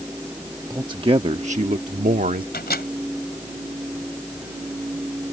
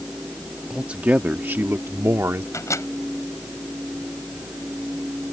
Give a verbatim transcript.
Altogether she looked more